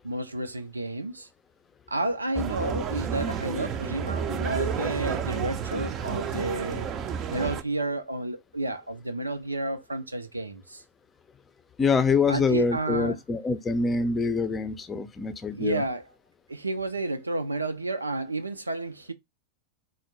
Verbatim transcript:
most recent games. All I know Gear on yeah of the Metal Gear franchise games. Yeah, he was the And he director uh of the, of the main video games of Metal Gear. yeah he was the director of Metal Gear and even Silent Hill